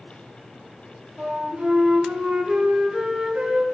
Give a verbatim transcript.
(no speech)